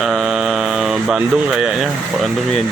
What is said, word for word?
uh, Bandung kayaknya. Bandung ya.